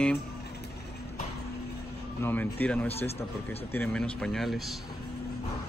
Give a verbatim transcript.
No, mentira, no es esta porque esta tiene menos pañales.